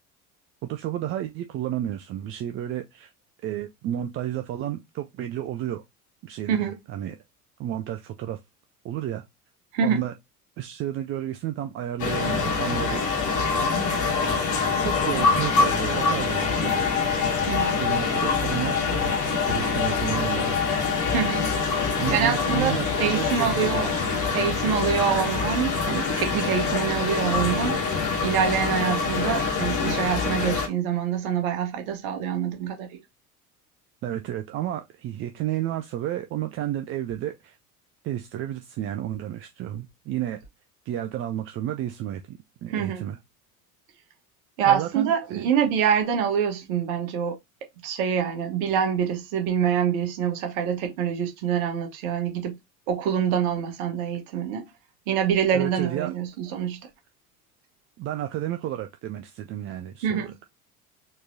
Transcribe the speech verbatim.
Photoshop'u daha iyi kullanamıyorsun. Bir şey böyle e, montajda falan çok belli oluyor Hı hı. şeyleri. Hani montaj fotoğraf olur ya. Hı hı. Onunla ışığını gölgesini tam ayarlayamıyorsun. Tam böyle çok zor bir şey ya. Yapay zeka ile kullanınca inanılmaz içerik üretimleri oluyor. Hı hı. Yani Bunun aslında bunlar eğitim alıyor, eğitim alıyor olman, hani teknik eğitimini alıyor olman, ilerleyen hayatında, hani iş hayatına geçtiğin zaman da sana bayağı fayda sağlıyor anladığım kadarıyla. evet evet ama yeteneğin varsa ve onu kendin evde de geliştirebilirsin yani onu demek istiyorum. Yine bir yerden almak zorunda değilsin o eğitim- Hı hı. eğitimi. Ya Ya zaten aslında e, yine bir yerden alıyorsun bence o şeyi, yani bilen birisi bilmeyen birisine bu sefer de teknoloji üstünden anlatıyor. Hani gidip okulundan almasan da eğitimini. Yine evet birilerinden evet ya öğreniyorsun sonuçta. ben akademik olarak demek istedim yani Hı şey hı. olarak.